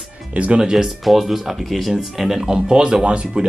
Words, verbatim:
it's gonna just pause those applications and then unpause the ones you put